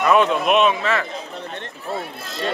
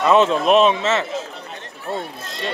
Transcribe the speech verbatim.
That was a long match. Holy shit.